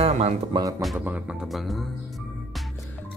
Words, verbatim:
Mantep banget, mantep banget, mantep banget.